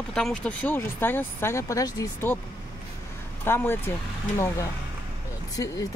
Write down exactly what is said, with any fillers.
Потому что все уже, Саня, Саня, подожди, стоп. Там эти много.